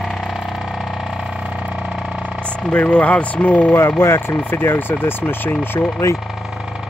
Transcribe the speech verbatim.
We will have some more uh, working videos of this machine shortly.